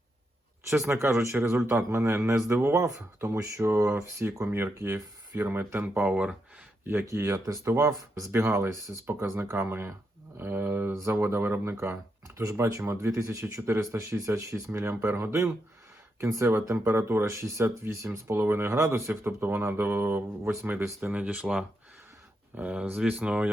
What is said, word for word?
Чесно кажучи, результат мене не здивував, тому що всі комірки фірми TenPower, які я тестував, збігались з показниками завода-виробника. Тож бачимо дві тисячі чотириста шістдесят шість міліампер-годин, кінцева температура шістдесят вісім цілих п'ять десятих градусів, тобто вона до вісімдесят не дійшла. Звісно,